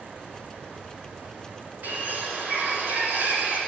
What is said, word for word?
(no speech)